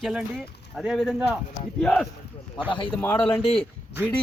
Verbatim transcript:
వెళ్ళండి. అదేవిధంగా ఇతిహాస్ పదహైదు మోడల్ అండి. జీడీ